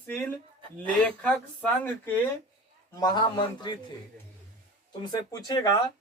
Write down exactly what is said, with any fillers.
लेखक संघ के महामंत्री थे। तुमसे पूछेगा